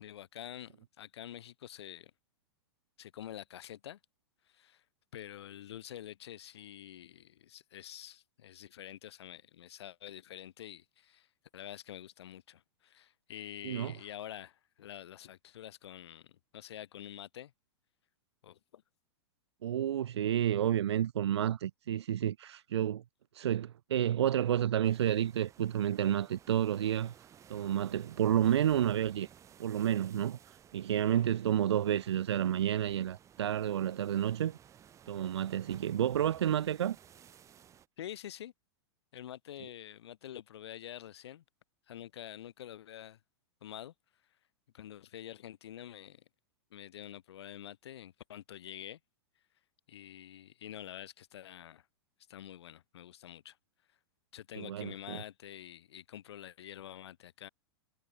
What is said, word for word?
Digo, acá, en- acá en México se, se come la cajeta, pero el dulce de leche sí es, es, es diferente, o sea, me, me sabe diferente y la verdad es que me gusta mucho. Y no, Y, y ahora la- las facturas con, no sé, con un mate. o- uh, sí, obviamente con mate, sí, sí, sí. Yo soy, eh, otra cosa también soy adicto es justamente al mate. Todos los días tomo mate, por lo menos una vez al día, por lo menos, ¿no? Y generalmente tomo dos veces, o sea, a la mañana y a la tarde o a la tarde-noche, tomo mate. Así que, ¿vos probaste el mate acá? Sí, sí, sí. El mate, mate lo probé allá recién. O sea, nunca, nunca lo había tomado. Y cuando fui allá a Argentina me, me dieron a probar el mate en cuanto llegué. Y, y no, la verdad es que está, está muy bueno. Me gusta mucho. Yo Qué tengo aquí mi bueno, qué bueno. mate y, y compro la hierba mate acá.